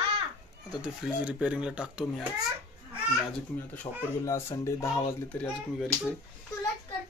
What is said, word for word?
आता ते फ्रीज रिपेअरिंगला टाकतो मी आज. आणि अजून मी आता शॉपवर गेलो. आज संडे दहा वाजले तरी अजून मी घरीच आहे.